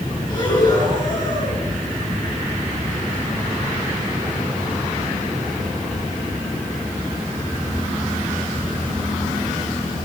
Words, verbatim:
(no speech)